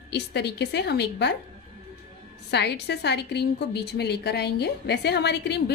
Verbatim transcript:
इस तरीके से हम एक बार साइड से सारी क्रीम को बीच में लेकर आएंगे। वैसे हमारी क्रीम